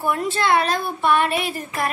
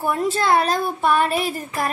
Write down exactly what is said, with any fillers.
கொஞ்ச அளவு பாலே இது கரெக்ட்.